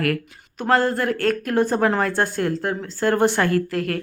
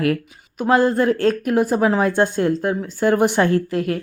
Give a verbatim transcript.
आहे. तुम्हाला जर एक किलोचं बनवायचं असेल तर सर्व साहित्य हे